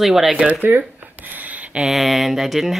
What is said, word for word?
what I go through, and I didn't